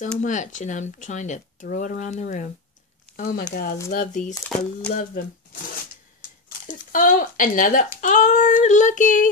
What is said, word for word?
so much, and I'm trying to throw it around the room. Oh my God, I love these. I love them. Oh, another R. Lucky.